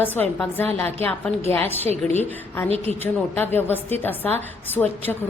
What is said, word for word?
स्वयंपाक झाला की आपण गॅस शेगडी आणि किचन ओटा व्यवस्थित असा स्वच्छ करून